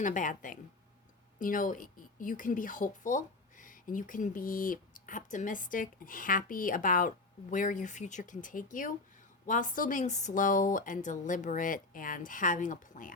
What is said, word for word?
a bad thing. You know, you can be hopeful and you can be optimistic and happy about where your future can take you while still being slow and deliberate and having a plan.